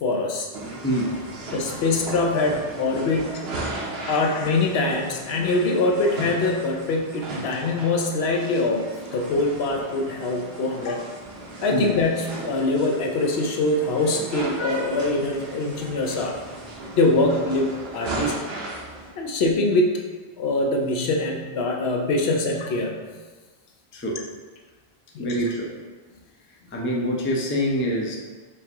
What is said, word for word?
for us. The spacecraft had orbit Earth many times, and every orbit had the perfect its timing was slightly off. The whole path would have gone wrong. I think that uh, level accuracy shows how skilled or, or en- engineers are. They work with artists and shaping with uh, the mission and uh, uh, patience and care. True. Very Yes. true. I mean, what you're saying is